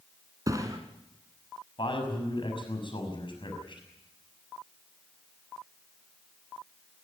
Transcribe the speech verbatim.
Five hundred excellent soldiers perished.